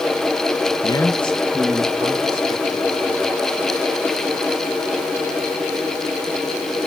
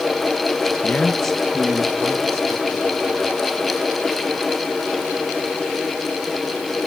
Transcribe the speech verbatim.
Jetzt bin ich